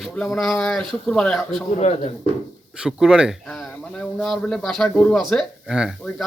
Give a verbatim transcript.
ওগুলো মনে হয় শুক্রবারে শুক্রবারে শুক্রবারে হ্যাঁ মানে ওনার বলে বাসায় গরু আছে হ্যাঁ ওই